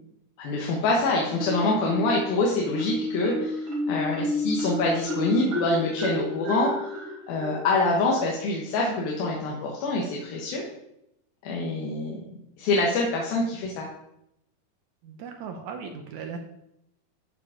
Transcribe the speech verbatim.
Bah, ne font pas ça. Ils fonctionnent vraiment comme moi et pour eux, c'est logique que, heu, s'ils sont pas disponibles, ben, ils me tiennent au courant, heu, à l'avance parce qu'ils savent que le temps est important et c'est précieux et c'est la seule personne qui fait ça. D'accord. Ah oui, donc la la